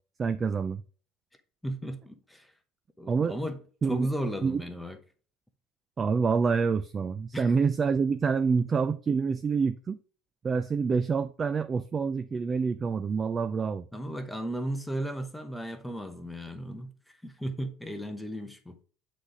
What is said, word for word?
Sen kazandın. Ama Ama çok zorladın beni bak. abi vallahi helal olsun ama. Sen beni sadece bir tane mutabık kelimesiyle yıktın. Ben seni beş altı tane Osmanlıca kelimeyle yıkamadım. Vallahi bravo. Ama bak anlamını söylemesen ben yapamazdım yani onu. Eğlenceliymiş bu.